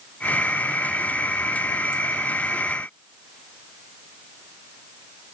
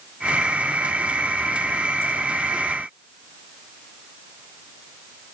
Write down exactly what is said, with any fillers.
(no speech)